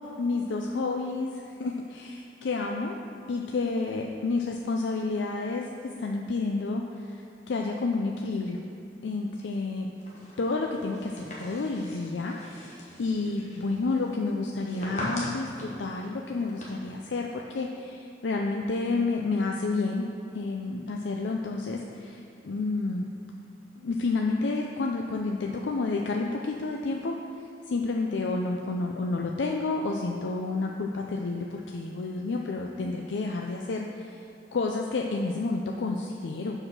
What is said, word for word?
mis dos hobbies que amo y que mis responsabilidades están impidiendo que haya como un equilibrio entre todo lo que tengo que hacer todo el día y bueno, lo que me gustaría disfrutar y lo que me gustaría hacer porque realmente me, me hace bien eh, hacerlo. Entonces, mm, finalmente cuando, cuando intento como dedicarle un poquito de tiempo, simplemente o, lo, o, no, o no lo tengo o siento una culpa terrible porque digo, Dios mío, pero tendré que dejar de hacer cosas que en ese momento considero